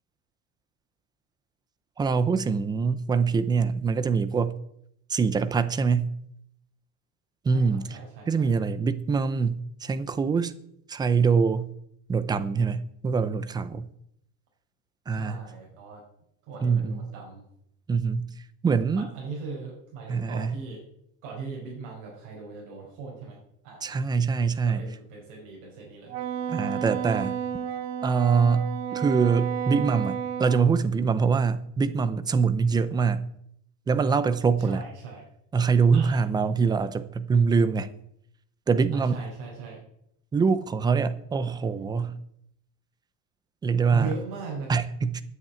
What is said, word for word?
พอเราพูดถึงวันพีซเนี่ยมันก็จะมีพวกสี่จักรพรรดิใช่ไหมอืมก็จะมีอะไรบิ๊กมัมแชงคูสไคโดโดดดำใช่ไหมเมื่อก่อนเป็นโดดขาวอ่าใช่แต่ว่าทุกวันนี้เป็นอืมอืมหนวดดอืมฮึเหมือนำมาอันนี้คือหมายอ่ถึงตอนที่าก่อนที่บิ๊กมัมกับไคโดจะโดนโค่นใช่ไหมอ่ะใช่ใช่ใช่ ก็เป็นเป็นเซตนี้เป็นเซตนี้เลยอ่าแต่แต่เอ่อคือบิ๊กมัมอ่ะเราจะมาพูดถึงบิ๊กมัมเพราะว่าบิ๊กมัมสมุนนี่เยอะมากแล้วมันเล่าไปครบหมดใช่แล้วใช่แล้วใครดูเพิ่งผ่านมาบางทีเราอาจจะแบบลืมๆไงแต่บิ๊กมัมอ่ะใช่ใช่ใช่ลูกของเขาเนี่ยโอ้โหเรียกได้ว่า เยอะมากนะ